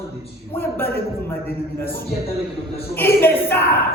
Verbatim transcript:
Moi, je vais dans les dénominations. Et mais ça,